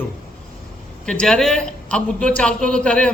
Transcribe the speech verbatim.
કે જ્યારે આ મુદ્દો ચાલતો હતો ત્યારે